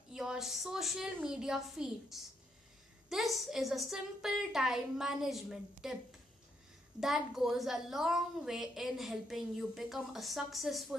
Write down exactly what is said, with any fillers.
your social media feeds. This is a simple time management tip that goes a long way in helping you become a successful